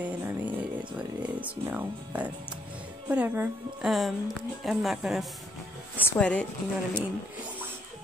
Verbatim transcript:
And I mean, it is what it is, you know, but whatever. Um, I'm not gonna f sweat it, you know what I mean?